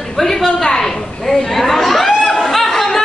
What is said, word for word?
Foi de bancária.